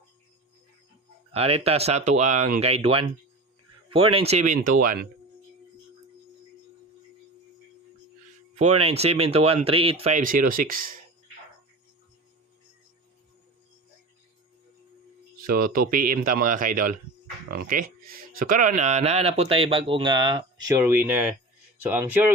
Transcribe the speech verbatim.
Alita sa ato ang guide one. four nine seven two one. four nine seven two one three eight five zero six. So two P M ta mga kaidol. Okay? So karon uh, naa na po tayo bagong uh, sure winner. So ang sure